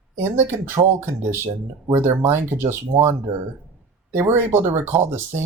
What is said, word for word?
In the control condition, where their mind could just wander, they were able to recall the same